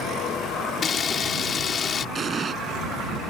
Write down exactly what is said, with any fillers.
(no speech)